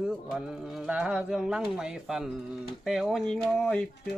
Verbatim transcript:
วันลาเรื่องลังไม่ฝันแต่โอ้ยง่อย